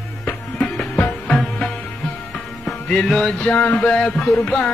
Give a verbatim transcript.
दिलो जान बे कुर्बान